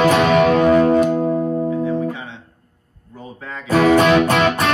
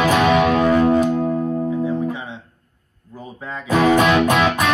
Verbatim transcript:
And then we kind of roll it back. And